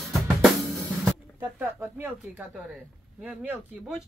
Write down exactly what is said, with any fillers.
Это вот мелкие, которые мелкие бочки.